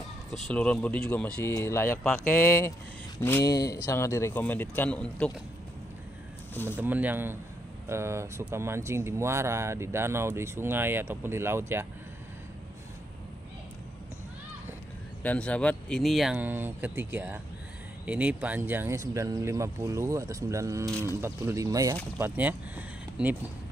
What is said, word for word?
keseluruhan bodi juga masih layak pakai. Ini sangat direkomendasikan untuk teman-teman yang uh, suka mancing di muara, di danau, di sungai ataupun di laut ya. Dan sahabat, ini yang ketiga, ini panjangnya sembilan lima puluh atau sembilan empat puluh lima ya tepatnya. Ini